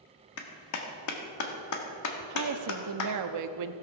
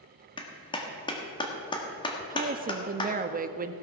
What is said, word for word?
Hyacinth and Merriwig went